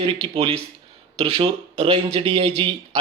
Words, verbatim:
police Thrissur range D I G